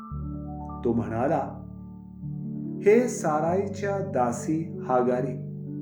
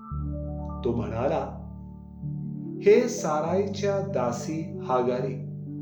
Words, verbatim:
तो म्हणाला, हे साराईच्या दासी हागारी,